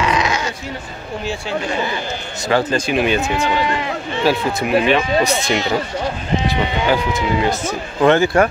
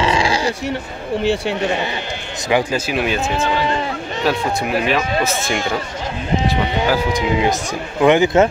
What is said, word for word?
سبعة وثلاثين ومئتين درهم. سبعة وثلاثين ومئتين تبارك الله. ألف وثمانمئة وستين درهم تبارك الله. ألف وثمانمئة وستين. وهذيك